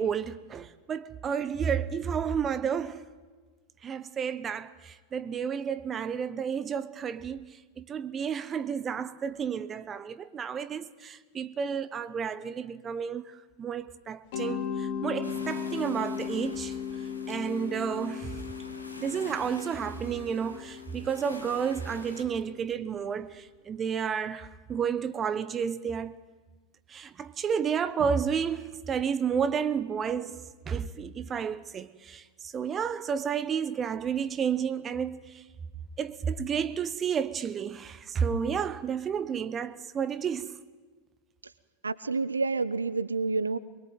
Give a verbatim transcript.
old. But earlier, if our mother have said that that they will get married at the age of thirty, it would be a disaster thing in their family. But nowadays people are gradually becoming more expecting, more accepting about the age. And uh, this is ha- also happening, you know, because of girls are getting educated more. They are going to colleges, they are actually they are pursuing studies more than boys, if if I would say. So yeah, society is gradually changing, and it's it's it's great to see actually. So yeah, definitely that's what it is. Absolutely, I agree with you. You know,